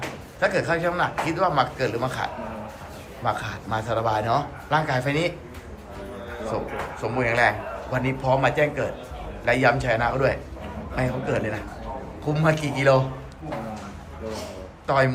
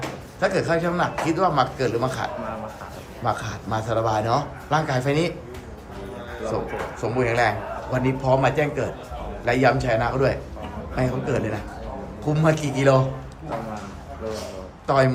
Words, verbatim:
ถ้าเกิดเข้าช่างน้ำหนักคิดว่ามาเกิดหรือมาขาดมามาขาดมาขาดมาสบายเนาะร่างกายไฟนี้สมสมบูรณ์แข็งแรงวันนี้พร้อมมาแจ้งเกิดและย้ำชัยชนะก็ด้วยไม่เขาเกิดเลยนะคุมมากี่กิโลต่อย